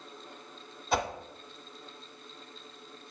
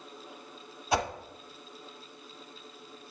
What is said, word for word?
(no speech)